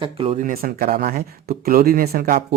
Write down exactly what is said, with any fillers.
chlorination कराना है तो क्लोरीनेशन का आपको